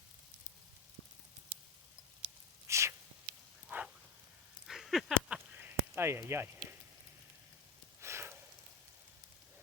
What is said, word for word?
Ай-яй-яй.